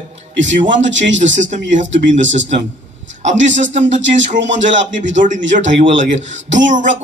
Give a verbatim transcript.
If you want to change the system, you have to be in the system. Apni system to change Kromon jala apni bhitor di nijor thakibo lage. Dur